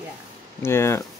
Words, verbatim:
Yeah. Yeah.